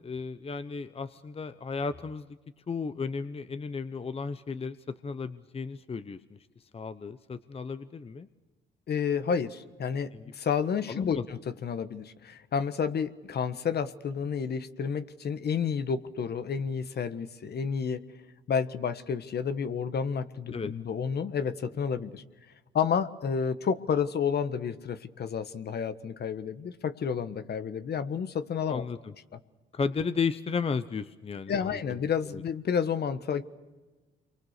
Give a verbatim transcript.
Eee, yani, aslında hayatımızdaki çoğu önemli en önemli olan şeyleri satın alabileceğini söylüyorsun. İşte, sağlığı satın alabilir mi? Eee, hayır. Yani, İii, sağlığın şu alınmadı boyutunu mı? satın alabilir. Ya, mesela bir kanser hastalığını iyileştirmek için en iyi doktoru, en iyi servisi, en iyi belki başka bir şey ya da bir organ nakli Evet. durumunda onu evet, satın alabilir. Ama, eee, çok parası olan da bir trafik kazasında hayatını kaybedebilir, fakir olan da kaybedebilir. Ya, bunu satın alamaz Anladım. sonuçta. Kaderi değiştiremez diyorsun, yani, Ya, aynen anladığım biraz kadarıyla. bi biraz o mantığa